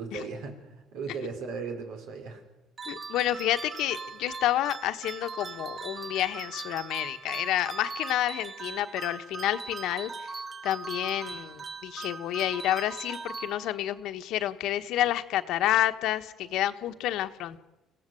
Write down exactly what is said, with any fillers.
Me gustaría, me gustaría saber qué te pasó allá. Bueno, fíjate que yo estaba haciendo como un viaje en Sudamérica. Era más que nada Argentina, pero al final, final, también dije voy a ir a Brasil porque unos amigos me dijeron, ¿querés ir a las cataratas que quedan justo en la frontera